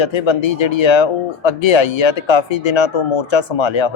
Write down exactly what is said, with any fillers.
ਜਥੇਬੰਦੀ ਜਿਹੜੀ ਹੈ ਉਹ ਅੱਗੇ ਆਈ ਹੈ ਤੇ ਕਾਫੀ ਦਿਨਾਂ ਤੋਂ ਮੋਰਚਾ ਸੰਭਾਲਿਆ